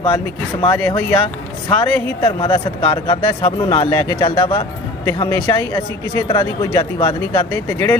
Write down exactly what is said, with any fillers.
वाल्मीकि समाज इहो ही आ, सारे ही धर्मां दा सत्कार करदा है, सब नूं नाल लैके चलदा वा ते हमेशा ही असीं किसी तरह की कोई जातिवाद नहीं करते। ते जिहड़े